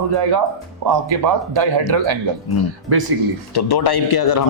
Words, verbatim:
हो जाएगा आपके पास डाइहेड्रल एंगल बेसिकली। तो दो टाइप के अगर हम